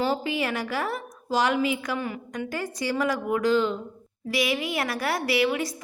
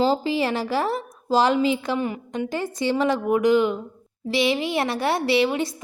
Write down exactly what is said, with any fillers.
మోపి అనగా వాల్మీకం అంటే చీమల గూడు. దేవి అనగా దేవుడి